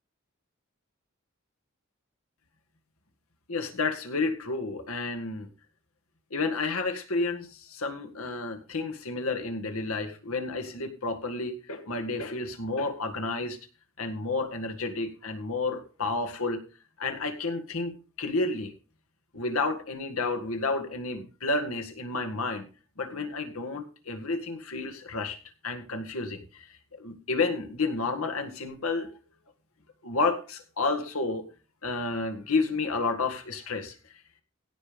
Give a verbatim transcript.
Yes, that's very true. And even I have experienced some uh, things similar in daily life. When I sleep properly, my day feels more organized and more energetic and more powerful, and I can think clearly without any doubt, without any blurriness in my mind. But when I don't, everything feels rushed and confusing. Even the normal and simple works also uh, gives me a lot of stress.